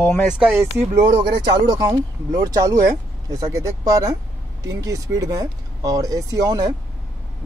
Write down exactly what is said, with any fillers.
और मैं इसका एसी ब्लोअर वगैरह चालू रखा हूँ। ब्लोअर चालू है जैसा कि देख पा रहे हैं, तीन की स्पीड में है और एसी ऑन है।